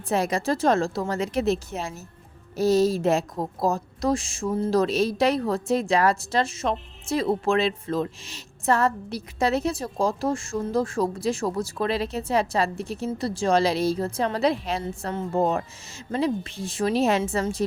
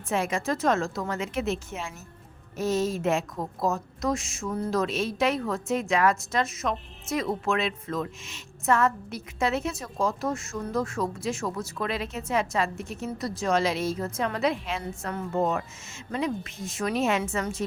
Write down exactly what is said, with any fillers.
জায়গা, তো চলো তোমাদেরকে দেখিয়ে আনি। এই দেখো কত সুন্দর, এইটাই হচ্ছে জাহাজটার সবচেয়ে উপরের ফ্লোর। চারদিকটা দেখেছো কত সুন্দর সবুজে সবুজ করে রেখেছে, আর চারদিকে কিন্তু জল। আর এই হচ্ছে আমাদের হ্যান্ডসাম বর, মানে ভীষণই হ্যান্ডসাম ছিল।